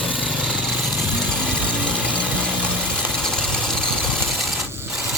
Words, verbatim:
(no speech)